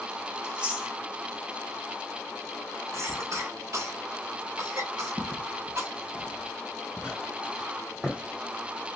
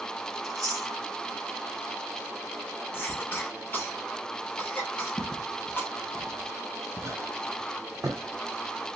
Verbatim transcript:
(no speech)